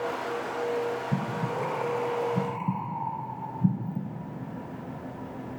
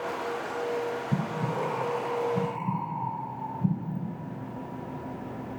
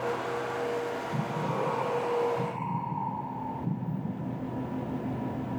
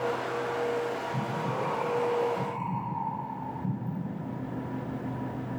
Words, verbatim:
(no speech)